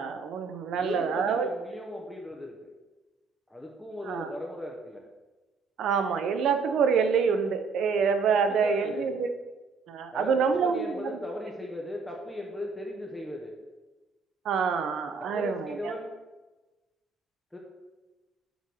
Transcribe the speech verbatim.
நல்லது. அதாவது நியமம் அப்படின்றது இருக்கு. அதுக்கும் ஒரு வரமுறை இருக்குல்ல. ஆமா. எல்லாத்துக்கும் ஒரு எல்லை உண்டு. எ வ அந்த எல்லைய அ அது நம்ம கரப்ஷன் என்பது தவறி செய்வது, தப்பு என்பது தெரிந்து செய்வது. ஆ தவறு அருமையா. செய்தவன் திரு